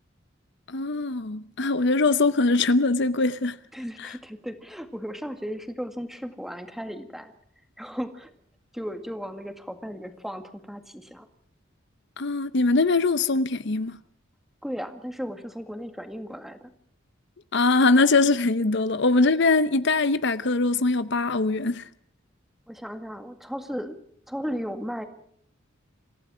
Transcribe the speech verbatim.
哦，啊，我觉得肉松可能是成本最贵的。对对对对对，我我上学期是肉松吃不完，开了一袋，然后就就往那个炒饭里面放，突发奇想。啊，你们那边肉松便宜吗？贵啊！但是我是从国内转运过来的。啊，那确实便宜多了。我们这边一袋一百克的肉松要八欧元。我想想，我超市超市里有卖，